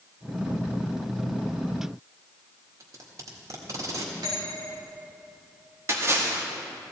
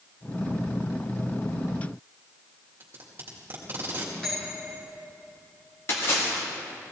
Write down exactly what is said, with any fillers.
(no speech)